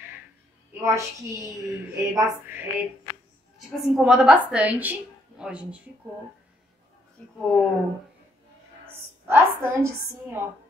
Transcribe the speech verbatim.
Eu acho que é, é tipo assim, incomoda bastante. Ó, gente, ficou... Ficou bastante assim, ó.